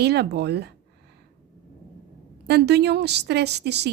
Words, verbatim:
available, nandun yung stress disease